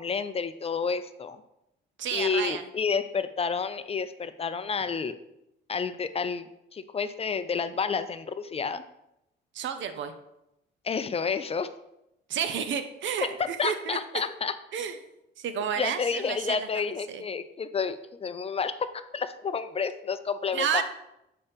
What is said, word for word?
Blender y todo esto. Sí, y, a Ryan. Y despertaron, y despertaron al, al, al chico este de las balas en Rusia. Soldier Boy. Eso, eso. Sí. Sí, como ya te dije, ya te dije que, que, soy, que soy muy mala con los nombres, los complementamos.